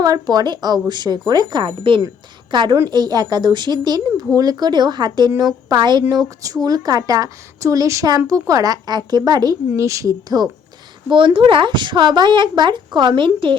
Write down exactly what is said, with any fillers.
হওয়ার পরে অবশ্যই করে কাটবেন, কারণ এই একাদশীর দিন ভুল করেও হাতের নখ, পায়ের নখ, চুল কাটা, চুলে শ্যাম্পু করা একেবারে নিষিদ্ধ। বন্ধুরা, সবাই একবার কমেন্টে